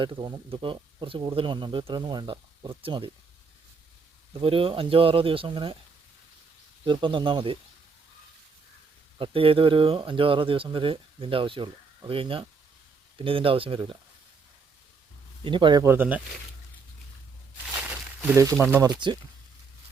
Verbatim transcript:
ആയിട്ട് തോന്നും. ഇതിപ്പോൾ കുറച്ച് കൂടുതൽ മണ്ണുണ്ട്, ഇത്രയൊന്നും വേണ്ട, കുറച്ച് മതി. ഇതിപ്പോൾ ഒരു അഞ്ചോ ആറോ ദിവസം ഇങ്ങനെ ഈർപ്പം തന്നാൽ മതി. കട്ട് ചെയ്ത് ഒരു അഞ്ചോ ആറോ ദിവസം വരെ ഇതിൻ്റെ ആവശ്യമുള്ളൂ. അത് കഴിഞ്ഞാൽ പിന്നെ ഇതിൻ്റെ ആവശ്യം വരില്ല. ഇനി പഴയ പോലെ തന്നെ ഇതിലേക്ക് മണ്ണ് നിറച്ച്